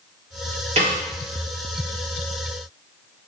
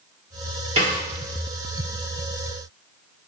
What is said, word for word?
(no speech)